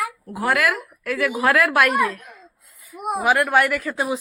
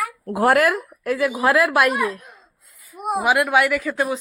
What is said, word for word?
ঘরের এই যে ঘরের বাইরে ঘরের বাইরে খেতে বসে